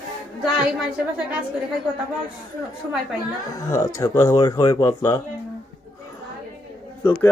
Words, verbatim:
যাই মানুষের বাসায় কাজ করে খাই, কথা বলার সময় পাই না। আচ্ছা, কথা বলার সময় পাত না তোকে।